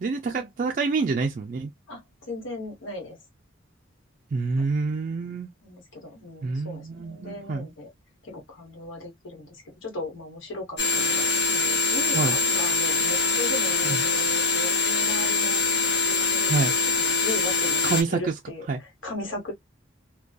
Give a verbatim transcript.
全然たか戦いメインじゃないですもんね。あ、全然ないです。うーん。なんですけど、うーうん、そうですね。で、ん。はい。なので、結構感動はできるんですけど、ちょっと、まあ、面白かったのが、その、海が、はい。がもう熱風でもいいうん。ので、こう、その周りの水はい。に強いわけにい神かする作っすか？っていう、はい。神作